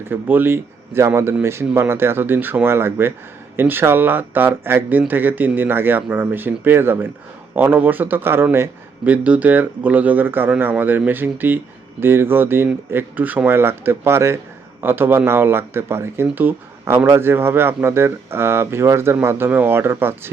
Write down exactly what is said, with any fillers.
বলি যে আমাদের মেশিন বানাতে এতদিন সময় লাগবে, ইনশাআল্লাহ তার একদিন থেকে তিন দিন আগে আপনারা মেশিন পেয়ে যাবেন। অনবশত কারণে বিদ্যুতের গোলযোগের কারণে আমাদের মেশিনটি দীর্ঘদিন একটু সময় লাগতে পারে অথবা নাও লাগতে পারে, কিন্তু আমরা যেভাবে আপনাদের ভিউয়ার্সদের মাধ্যমে অর্ডার পাচ্ছি